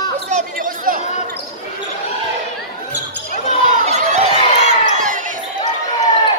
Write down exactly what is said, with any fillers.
Ressort, Billy, ressort.